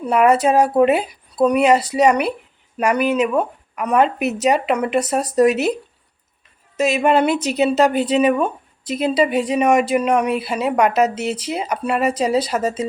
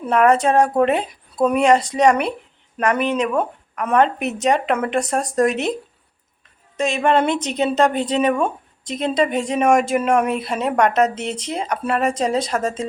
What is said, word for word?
নাড়াচাড়া করে কমিয়ে আসলে আমি নামিয়ে নেব। আমার পিৎজার টমেটো সস তৈরি। তো এবার আমি চিকেনটা ভেজে নেব। চিকেনটা ভেজে নেওয়ার জন্য আমি এখানে বাটার দিয়েছি, আপনারা চাইলে সাদা তেল